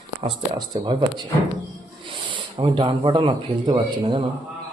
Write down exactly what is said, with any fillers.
আস্তে আস্তে ভয় পাচ্ছি। আমি ডান পাটা না ফেলতে পারছি না জানো।